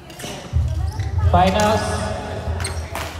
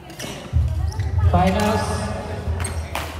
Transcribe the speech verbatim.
Finals.